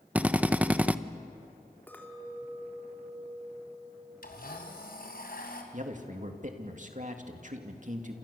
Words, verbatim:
The other three were bitten or scratched, and treatment came too